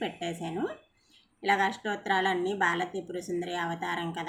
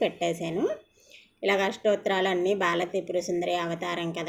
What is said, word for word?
పెట్టేశాను. ఇలాగ అష్టోత్తరాలు అన్నీ బాల త్రిపుర సుందరి అవతారం కదా,